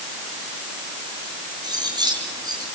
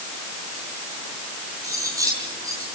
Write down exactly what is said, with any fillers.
(no speech)